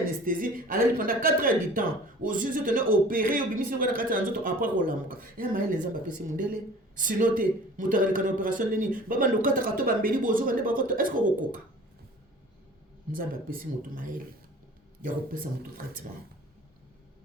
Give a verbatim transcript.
anesthésie allait pendant quatre heures du temps aux yeux de tenir opérer au bimis ngana kati nzoto après olamuka ya maele nzamba pesi mundele sinote mutara kana opération nini baba ndokata kato bambeli bozo kande bakoto est-ce qu'on okoka nzamba pesi moto maele ya kopesa moto traitement